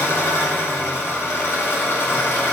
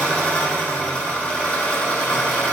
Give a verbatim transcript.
(no speech)